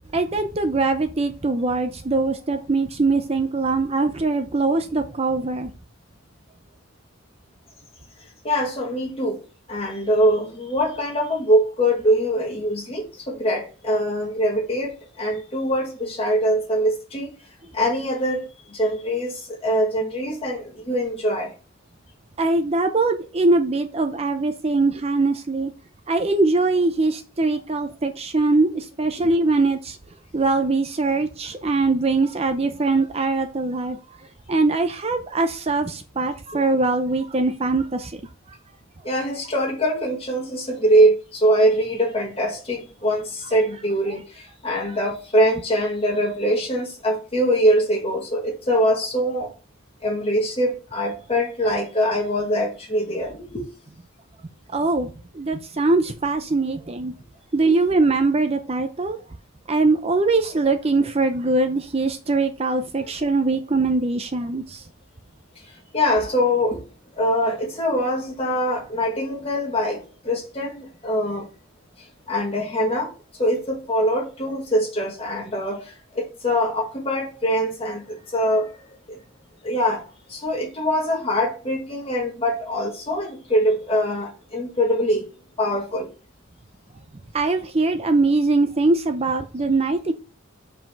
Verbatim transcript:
I tend to gravitate towards those that makes me think long after I've closed the cover. Yeah, so me too. And uh, what kind of a book uh, do you usually so gra- uh, gravitate and towards besides the mystery? Any other genres, uh, genres and you enjoy? I dabbled in a bit of everything, honestly. I enjoy historical fiction, especially when it's well researched and brings a different era to life. And I have a soft spot for well written fantasy. Yeah, historical fictions is a great. So I read a fantastic one set during and the French and the Revelations a few years ago. So it was so immersive. I felt like I was actually there. Oh, that sounds fascinating. Do you remember the title? I'm always looking for good historical fiction recommendations. Yeah, so uh, it was the Nightingale by Kristen uh, and Hannah. So it's a followed two sisters and uh, it's uh, occupied France and it's a yeah. So it was a heartbreaking and but also incredible, uh, incredibly powerful. I've heard amazing things about the Nightingale.